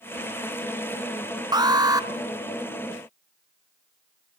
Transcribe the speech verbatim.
(no speech)